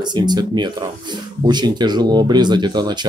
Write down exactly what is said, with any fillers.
семьдесят метров. Очень тяжело обрезать это начало.